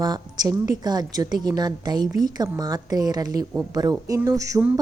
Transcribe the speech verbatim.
ಚಂಡಿಕಾ ಜೊತೆಗಿನ ದೈವಿಕ ಮಾತ್ರೆಯರಲ್ಲಿ ಒಬ್ಬರು. ಇನ್ನು ಶುಂಭ